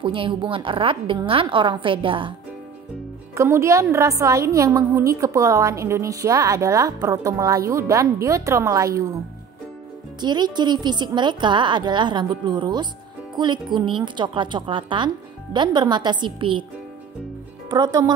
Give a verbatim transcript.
punya hubungan erat dengan orang Veda. Kemudian ras lain yang menghuni kepulauan Indonesia adalah Proto-Melayu dan Deutero-Melayu. Ciri-ciri fisik mereka adalah rambut lurus, kulit kuning kecoklat-coklatan, dan bermata sipit. Proto